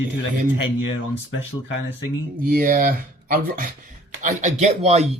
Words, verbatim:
You do like him. a ten year on special kind of singing. Yeah, I, I, I get why